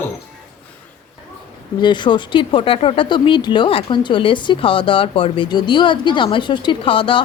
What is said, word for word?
যে ষষ্ঠীর ফোঁটা টোটা তো মিটলো, এখন চলে এসেছি খাওয়া দাওয়ার পর্বে। যদিও আজকে জামাই ষষ্ঠীর খাওয়া দাওয়া